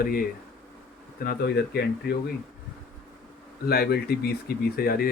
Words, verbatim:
ये इतना तो इधर की एंट्री हो गई। लाइबिलिटी बीस की बीस से जा रही है।